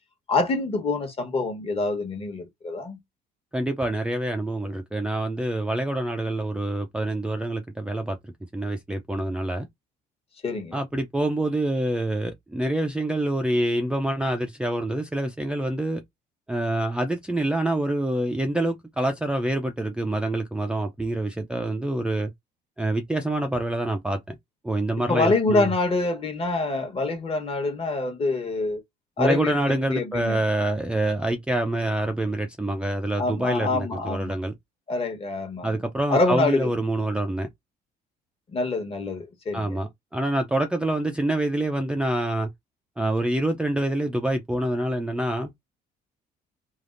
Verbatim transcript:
அதிர்ந்து போன சம்பவம் ஏதாவது நினைவில் இருக்கிறதா? கண்டிப்பா நெறையவே அனுபவங்கள் இருக்கு. நான் வந்து வளைகுடா நாடுகள்ல ஒரு பதினைந்து வருடங்கள் கிட்ட வேலை பார்த்துருக்கேன். சின்ன வயசுலயே போனதுனால. சரிங்க. அப்படி போம்போது நெறைய விஷயங்கள் ஒரு இன்பமான அதிர்ச்சியாவும் இருந்தது. சில விஷயங்கள் வந்து அ அதிர்ச்சின்னு இல்ல. ஆனா ஒரு எந்த அளவுக்கு கலாச்சாரம் வேறுபட்டு இருக்கு மதங்களுக்கு மதம் அப்படிங்கிற விஷயத்த வந்து ஒரு அ வித்தியாசமான பார்வையில தான் நான் பார்த்தேன். ஓ! இந்த இப்ப மாரிலாம் வளைகுடா இருக்குமோ! நாடு அப்டின்னா, வளைகுடா நாடுன்னா வந்து வளைகுடா அரேபியன் கண்ட்ரி நாடுங்கிறது இப்ப அப்படின்னு அ ஐக்கிய அம அரபு எமிரேட்ஸ்ம்பாங்க. அதுல ஆமா, துபாய்ல இருந்தேன் ஆமா, கொஞ்சம் ஆமா. வருடங்கள். ரைட் ஆமா. அதுக்கப்புறம் அரபு சவுதியில நாடுகள். ஒரு மூன்று வருடம் இருந்தேன். நல்லது, நல்லது. சரிங்க. ஆமா. ஆனா நான் தொடக்கத்தில வந்து சின்ன வயதிலேயே வந்து நான் அ ஒரு இருபத்தி இரண்டு வயதிலேயே துபாய் போனதுனால என்னன்னா,